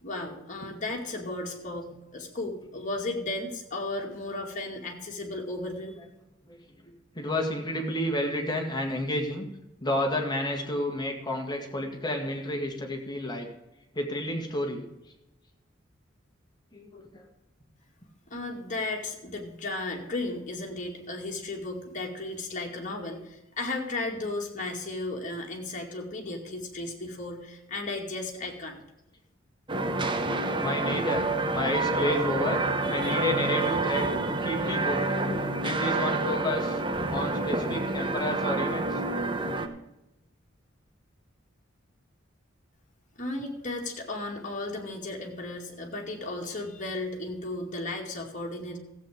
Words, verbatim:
Wow, uh, that's a bird spo- scoop. Was it dense or more of an accessible overview? It was incredibly well written and engaging. The author managed to make complex political and military history feel like a thrilling story. Uh, that's the dra- dream, isn't it? A history book that reads like a novel. I have tried those massive uh, encyclopedic histories before, and I just I can't. My neither. My eyes glazed over. I need a narrative thread to keep me hooked. Did this one focus on specific emperors or events? Uh, it touched on all the major emperors, uh, but it also dwelled into the lives of ordinary